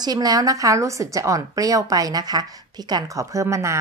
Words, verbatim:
ชิมแล้วนะคะรู้สึกจะอ่อนเปรี้ยวไปนะคะพี่กันขอเพิ่มมะนาว